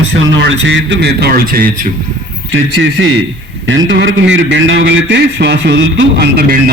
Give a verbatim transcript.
సమస్య ఉన్న వాళ్ళు చేయొద్దు, మిగతా వాళ్ళు చేయొచ్చు. స్ట్రెచ్ చేసి ఎంతవరకు మీరు బెండ్ అవ్వగలిగితే శ్వాస వదులుతూ అంత బెండ్